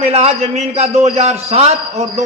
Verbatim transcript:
मिला जमीन का दो हज़ार सात और